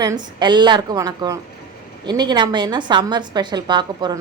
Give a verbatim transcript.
Friends எல்லாருக்கும் வணக்கம். இன்றைக்கி நம்ம என்ன சம்மர் ஸ்பெஷல் பார்க்க போகிறோம்.